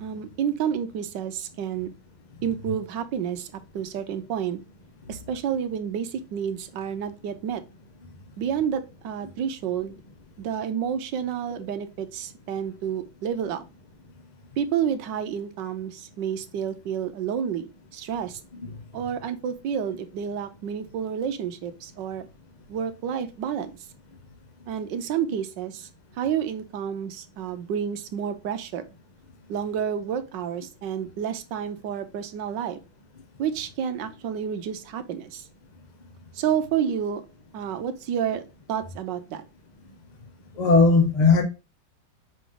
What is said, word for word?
Um, income increases can improve happiness up to a certain point, especially when basic needs are not yet met. Beyond that uh, threshold, the emotional benefits tend to level up. People with high incomes may still feel lonely, stressed, or unfulfilled if they lack meaningful relationships or work life balance. And in some cases, higher incomes uh, brings more pressure, longer work hours, and less time for personal life, which can actually reduce happiness. So, for you, uh, what's your thoughts about that? Well, I had